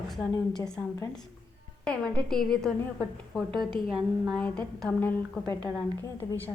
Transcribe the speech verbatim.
బాక్స్లోనే ఉంచేసాం friends. ఏమంటే టీవీతోని ఒక photo తీయన్న అయితే థంబ్నెయిల్కు పెట్టడానికి అయితే విశాఖ